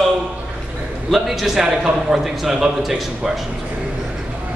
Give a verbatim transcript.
So let me just add a couple more things, and I'd love to take some questions.